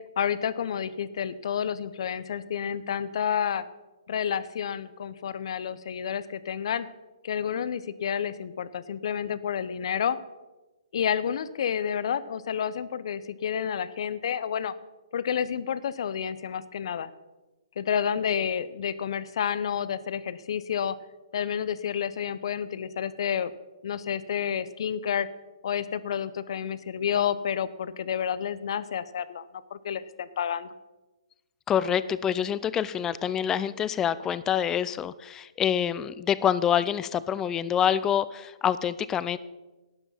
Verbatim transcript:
ahorita, como dijiste, el todos los influencers tienen tanta relación conforme a los seguidores que tengan, que a algunos ni siquiera les importa, simplemente por el dinero, y algunos que de verdad, o sea, lo hacen porque si quieren a la gente, o bueno, porque les importa su audiencia más que nada, que tratan de de comer sano, de hacer ejercicio, de al menos decirles: "Oigan, pueden utilizar este, no sé, este skincare o este producto que a mí me sirvió", pero porque de verdad les nace hacerlo, no porque les estén pagando. Correcto, y pues yo siento que al final también la gente se da cuenta de eso, em, de cuando alguien está promoviendo algo auténticamente